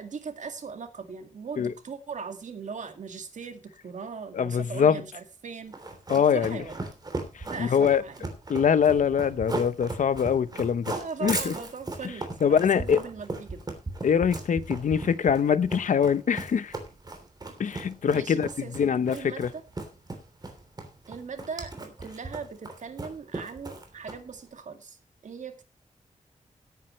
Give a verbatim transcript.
دي كانت اسوأ لقب يعني، وهو دكتور عظيم اللي هو ماجستير دكتوراه آه، دراسات عليا مش بالظبط. عارف فين. اه دكتور يعني حاجه، ده اللي اخر هو حاجه. لا لا لا لا ده ده, ده صعب قوي الكلام ده. اه طبعا الموضوع مختلف طب بصراحه، انا ايه، الثبات المادي جدا. إيه رأيك طيب تديني فكرة عن مادة الحيوان؟ تروحي ماشي كده بص يا تديني سيدي، عنها فكرة. الماده الماده كلها بتتكلم عن حاجات بسيطه خالص. هي